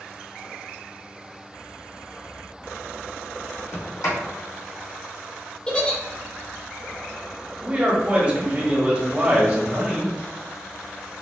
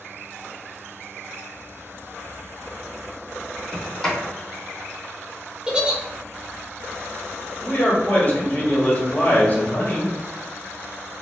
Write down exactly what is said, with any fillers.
We are quite as congenial as your wives and honey.